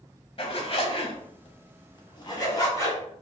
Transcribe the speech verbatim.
(no speech)